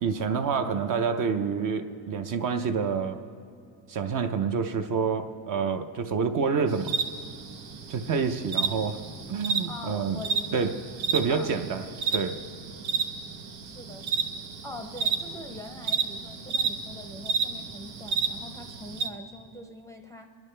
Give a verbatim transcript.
以前的话，可能大家对于两性关系的想象，可能就是说，呃，就所谓的过日子嘛，就在一起，然后，嗯、呃，对，对，比较简单，对。是的，哦，对，就是原来，比如说就像你说的，比如说寿命很短，然后他从一而终，就是因为他。